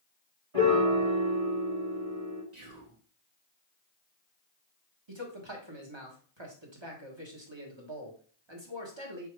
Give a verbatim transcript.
He took the pipe from his mouth, pressed the tobacco viciously into the bowl, and swore steadily